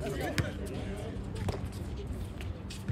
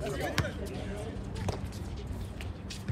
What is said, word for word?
Let's go.